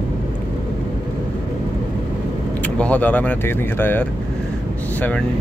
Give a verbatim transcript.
बहुत ज़्यादा मैंने तेज़ नहीं चलाया यार। सेवन